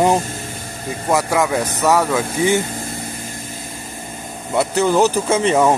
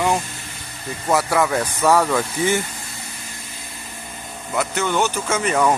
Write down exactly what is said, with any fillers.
Então, ficou atravessado aqui, bateu no outro caminhão.